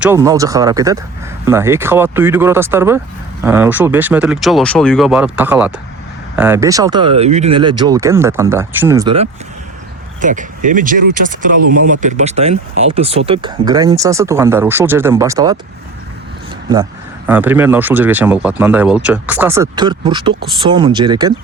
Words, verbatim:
Жол мынау жаққа қарап кетеді. Мына екі қабатты үйді көріп атасыздарбы? Ушул беш метрлик жол ошол үйгө барып такалат. беш алты үйдүн эле жолу экен мындай айтканда. Түшүндүңүздөр, э? Так, эми жер участок тууралуу маалымат берип баштайын. алты соток границасы туугандар ушул жерден башталат. Мына примерно ушул жерге чейин болуп калат. Мындай болчу. Кыскасы төрт бурчтук сонун жер экен.